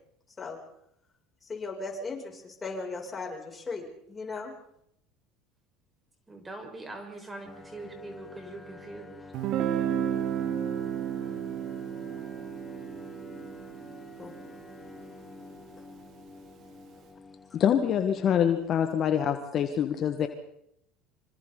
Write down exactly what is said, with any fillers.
So it's in your best interest to stay on your side of the street, you know? Don't be out here trying to confuse people because you're confused. Don't be out here trying to find somebody's house to stay to because they